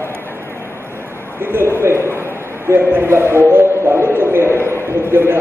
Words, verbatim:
Kính thưa quý vị, việc thành lập bộ môn quản lý công nghiệp thuộc trường đại